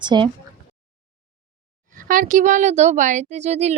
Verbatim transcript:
আর কি বলো তো, বাড়িতে যদি